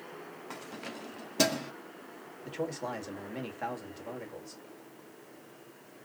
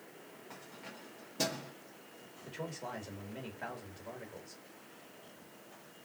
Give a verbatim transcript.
The choice lies among many thousands of articles.